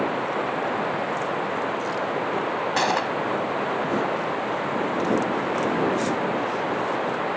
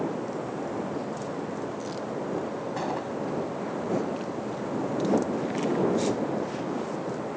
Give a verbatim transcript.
(no speech)